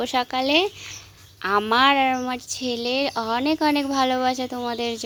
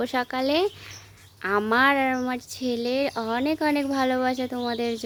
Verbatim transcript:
সকালে আমার আর আমার ছেলের অনেক অনেক ভালোবাসা তোমাদের